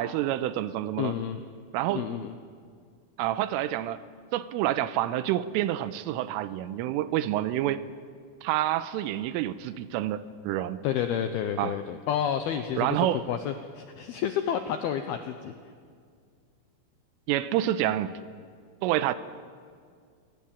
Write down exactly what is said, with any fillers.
还是这这怎么怎么怎么的，嗯、然后啊、嗯呃、或者来讲呢，这部来讲反而就变得很适合他演，因为为什么呢？因为他是演一个有自闭症的人。对对对对对对对对。啊、哦，所以其实然后我是其实他他作为他自己，也不是讲作为他。